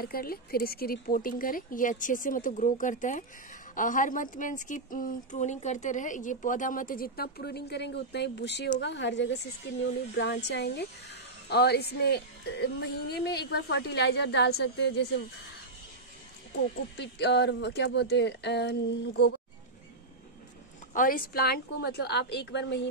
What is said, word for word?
कर ले, फिर इसकी रिपोर्टिंग करें। ये अच्छे से मतलब ग्रो करता है, हर मंथ में इसकी प्रूनिंग करते रहे। ये पौधा मतलब जितना प्रूनिंग करेंगे उतना ही बुशी होगा, हर जगह से इसके न्यू न्यू ब्रांच आएंगे। और इसमें महीने में एक बार फर्टिलाइजर डाल सकते हैं, जैसे कोकोपीट और क्या बोलते हैं गोबर। और इस प्लांट को मतलब आप एक बार महीने